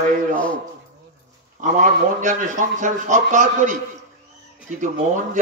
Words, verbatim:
আমার মন জানে সংসারে সব কাজ করি, কিন্তু মন